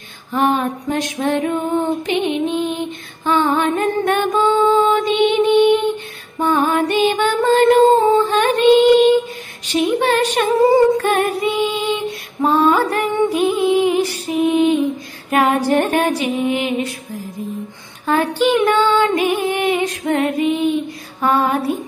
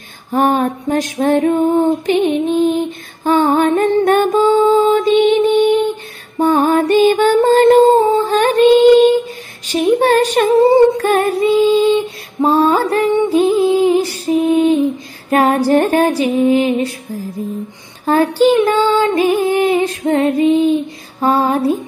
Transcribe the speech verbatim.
आत्मस्वरूपिणी आनन्दबोधिनी मादेव मनोहरी शिवशङ्करी मादङ्गी श्री राजराजेश्वरी अखिलाण्डेश्वरी आदि